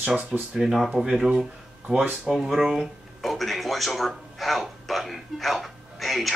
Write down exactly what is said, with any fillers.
Třeba spustili nápovědu k voice overu. Opening voice over. Help button. Help. Page.